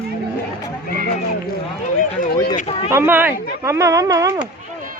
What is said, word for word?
মামা মামা মামা মামা